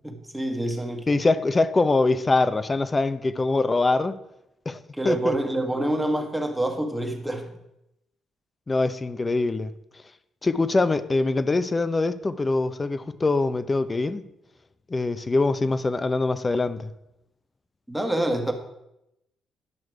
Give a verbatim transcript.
Sí, Jason Sí, X. ya es, ya es como bizarro, ya no saben qué cómo robar. Que le pone, le pone una máscara toda futurista. No, es increíble. Che, escuchame, eh, me encantaría seguir hablando de esto, pero sabes que justo me tengo que ir. Eh, así que vamos a ir más a- hablando más adelante. Dale, dale, está